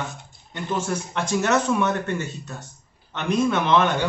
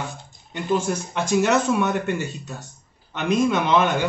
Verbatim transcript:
Entonces, a chingar a su madre, pendejitas. A mí me amaba la verga.